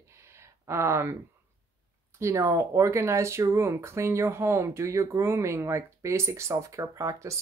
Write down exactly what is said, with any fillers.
Um, you know, organize your room, clean your home, do your grooming, like basic self-care practices.